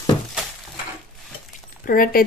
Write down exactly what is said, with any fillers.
product